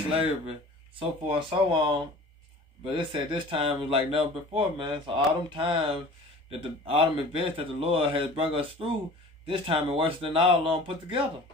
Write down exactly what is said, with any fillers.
slavery, so forth and so on. But it said this time was like never before, man. So all them times that the all them events that the Lord has brought us through, this time is worse than all of them put together.